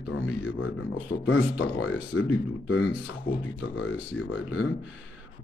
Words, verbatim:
տանի եւ այլն, աստոտենց տղա ես էլի, դու տենց խոդի տղա ես եւ այլն,